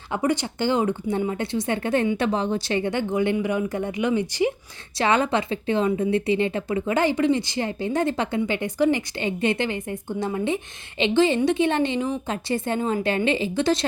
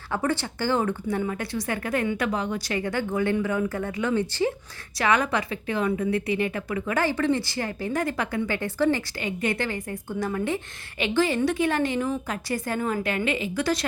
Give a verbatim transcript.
అప్పుడు చక్కగా ఉడుకుతుంది అనమాట. చూసారు కదా ఎంత బాగా వచ్చాయి కదా గోల్డెన్ బ్రౌన్ కలర్లో మిర్చి, చాలా పర్ఫెక్ట్గా ఉంటుంది తినేటప్పుడు కూడా. ఇప్పుడు మిర్చి అయిపోయింది, అది పక్కన పెట్టేసుకొని నెక్స్ట్ ఎగ్ అయితే వేసేసుకుందామండి. ఎగ్ ఎందుకు ఇలా నేను కట్ చేశాను అంటే అండి, ఎగ్గుతో